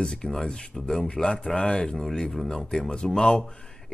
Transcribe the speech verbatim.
que nós estudamos lá atrás, no livro Não Temas o Mal,